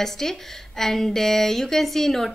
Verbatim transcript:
and uh, you can see note